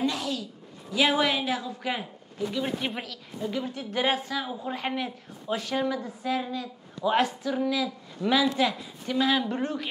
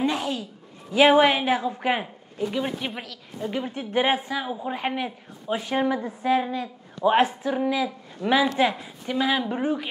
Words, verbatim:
نحي يا وين اخو كان قبلتي في قبلتي الدراسة وخرحنت وشلمت السارنت وأسترنت ما انت تمام بلوك